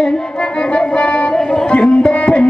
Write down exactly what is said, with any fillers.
இந்த பெண்